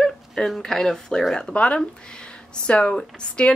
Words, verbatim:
and kind of flare it at the bottom. So stand